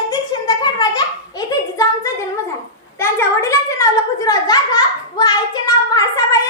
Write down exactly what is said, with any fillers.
राजा येथे जिजाऊंचा जन्म झाला. त्यांच्या वडिलांचे नाव लखुजीराव जाधव व आईचे नाव म्हाळसाबाई